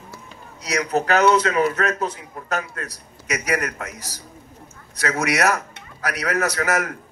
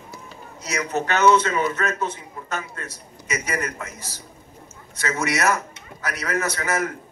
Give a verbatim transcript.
y enfocados en los retos importantes que tiene el país. Seguridad a nivel nacional,